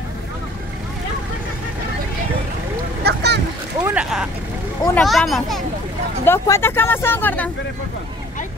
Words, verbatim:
Dos camas. Una, una cama. ¿Dos cuántas camas son, gorda?